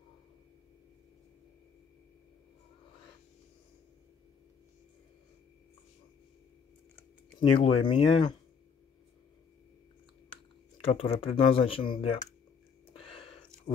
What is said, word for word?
Иглу я меняю, которая предназначена для